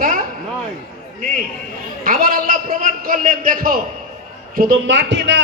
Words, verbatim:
আবার আল্লাহ প্রমাণ করলেন, দেখো শুধু মাটি না